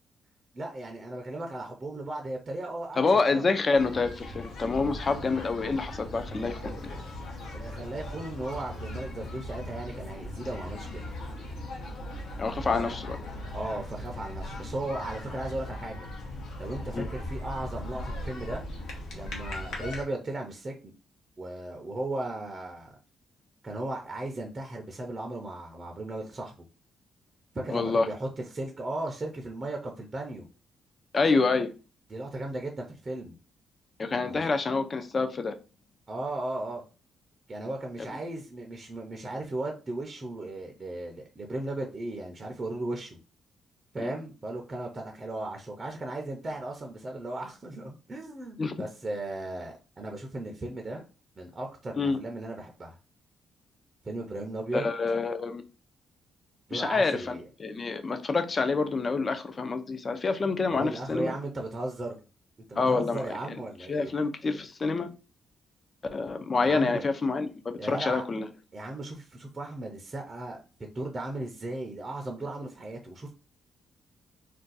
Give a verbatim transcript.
لا يعني انا بكلمك على حبهم لبعض، هي بطريقه اه طب هو اكشن ازاي كوميدي. خانه طيب في الفيلم؟ طب هو اصحاب جامد قوي، ايه اللي حصل بقى خلاه يخون كده؟ اللي خلاه يخون ان هو عبد الملك زرزور ساعتها يعني كان هيأذيه لو ما عملش كده. هو خاف على نفسه بقى. اه فخاف على نفسه. بس هو على فكره عايز اقول لك على حاجه، لو انت مم. فاكر في اعظم لقطه في الفيلم ده لما ابراهيم الابيض طلع من السجن و- وهو كان هو عايز ينتحر بسبب اللي عمله مع مع ابراهيم الابيض صاحبه. فاكر لما كان والله. بيحط السلك اه السلك في الميه وكان في البانيو؟ ايوه ايوه. دي لقطه جامده جدا في الفيلم. هو كان لما ينتحر ز- عشان هو كان السبب في ده. اه اه اه يعني هو كان مش طب عايز م- مش مش عارف يودي وشه آه، ل- ل- لابراهيم الابيض ايه، يعني مش عارف يوري له وشه. مم. فاهم؟ فقال له الكلمه بتاعتك حلوه عشوك، عشان كان عايز ينتحر اصلا بسبب اللي هو عمله. بس آه انا بشوف ان الفيلم ده من اكتر مم. الافلام اللي انا بحبها. فيلم ابراهيم الابيض آه، دور مش عارف انا عسل. يعني ما اتفرجتش عليه برضو من اوله لاخره، فاهم قصدي؟ ساعات في افلام كده من معينه اول في لاخره ايه يا السينما. عم؟ انت بتهزر، انت اه والله بتهزر يا عم يعني ولا في ايه؟ افلام كتير في السينما آه، يا معينه، يعني عم في افلام معينه ما يا بتفرجش عليها جدع، كلها. يا عم شوف شوف احمد السقا في الدور ده عامل ازاي، ده اعظم دور عمله في حياته. وشوف